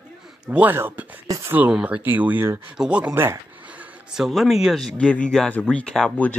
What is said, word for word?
What up? It's Little Martio here, and welcome back. So let me just give you guys a recap, which